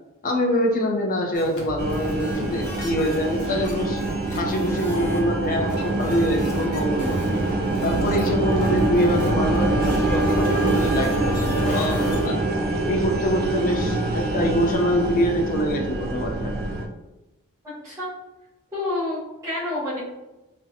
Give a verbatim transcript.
আমি ভেবেছিলাম যে না সে হয়তো ভালোভাবে বলেছে যে কি হয়েছে আমি তাহলে বেশ হাসি খুশি মনে করলাম যে হ্যাঁ আমার ভালোই হয়েছে কোনো খবর নেই। তারপরে এসে বললো যে বিয়ে হয়তো বারবার এই করতে করতে বেশ একটা ইমোশনাল পিরিয়ডে চলে গেছে কথাবার্তা। আচ্ছা। তো কেন মানে